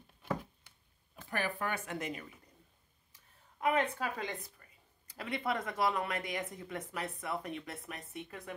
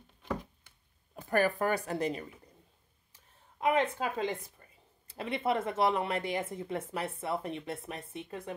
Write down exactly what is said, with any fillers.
a prayer first and then your reading. All right, Scorpio, let's pray. Heavenly Father, as I go along my day, I say you bless myself and you bless my seekers.